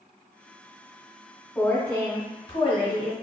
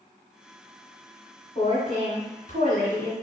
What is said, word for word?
Poor thing, poor lady!